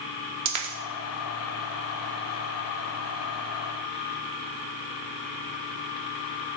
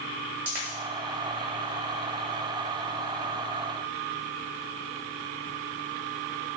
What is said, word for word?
(no speech)